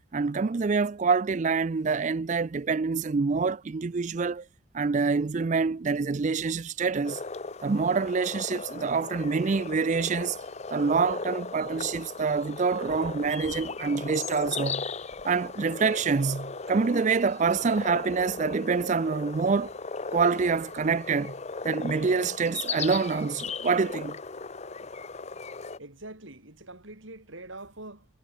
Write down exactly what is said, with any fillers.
And coming to the way of quality line, the entire dependence on more individual and uh, implement that is a relationship status. The modern relationships, the often many variations, the long-term partnerships, the without wrong management and list also, and reflections. Coming to the way the personal happiness that depends on more quality of connected than material status alone also. What do you think? Exactly, it's a completely trade off.